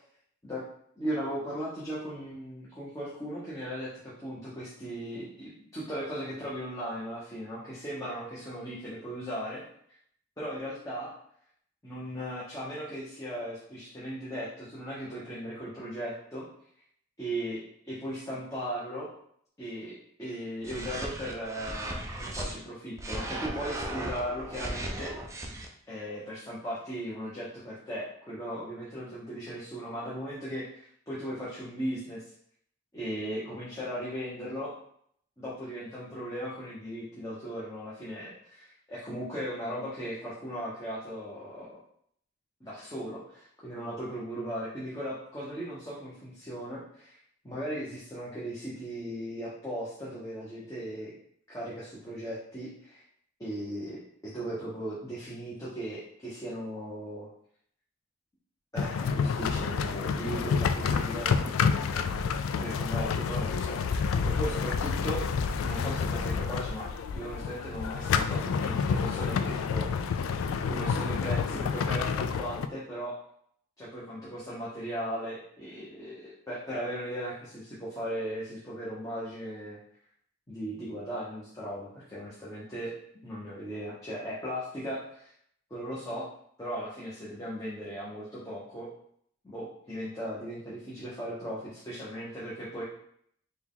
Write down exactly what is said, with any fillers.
Da io ne avevo parlato già con con qualcuno che mi aveva detto che appunto questi i tutte le cose che trovi online alla fine, no, che sembrano che sono lì, che le puoi usare, però in realtà non cioè a meno che sia esplicitamente detto, tu non è che puoi prendere quel progetto e e poi stamparlo e e e usarlo per eh, come falso profitto, no, cioè tu puoi s usarlo chiaramente, ehm, per stamparti un oggetto per te, quello ovviamente non te lo impedisce nessuno, ma dal momento che poi tu vuoi farci un business e cominciare a rivenderlo, dopo diventa un problema con i diritti d'autore, no, alla fine è comunque una roba che qualcuno ha creato da solo, quindi non la puoi proprio rubare. Quindi quella cosa lì non so come funziona. Magari esistono anche dei siti apposta dove la gente carica su progetti e e dove è proprio definito che che siano ehm, come si dice, libri da condividere per commercio, non so. E poi soprattutto, non so se siete capaci, ma io onestamente non ho mai sentito, non so neanche tipo come sono i prezzi per quante, però cioè poi quanto costa il materiale e per per avere un'idea anche se si può fare se si può avere un margine di di guadagno in 'sta roba, perché onestamente non ne ho idea. Cioè è plastica, quello lo so, però alla fine se dobbiam vendere a molto poco, boh, diventa diventa difficile fare profit, specialmente perché poi